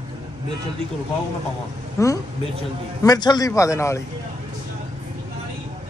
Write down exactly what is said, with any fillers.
मिर्च हल्दी को रुकाओ मैं पाऊँ। हम्म मिर्च हल्दी मिर्च हल्दी पा दे नाल ही।